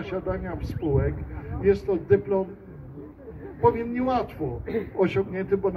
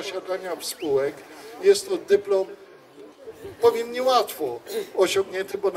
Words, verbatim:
posiadania spółek jest to dyplom, powiem, niełatwo osiągnięty, bo